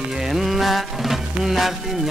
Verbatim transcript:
να έρθει μια